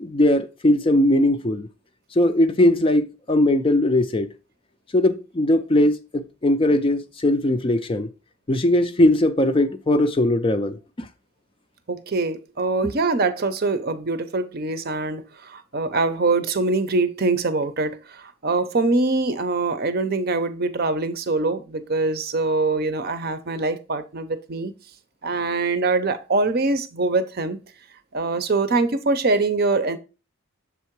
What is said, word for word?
there feels uh, meaningful. So it feels like a mental reset. So the the place uh, encourages self reflection. Rishikesh feels uh, perfect for a solo travel. Okay. Uh, yeah, that's also a beautiful place, and uh, I've heard so many great things about it. Uh, for me, uh, I don't think I would be traveling solo because uh, you know I have my life partner with me, and I'd li- always go with him. Uh, so thank you for sharing your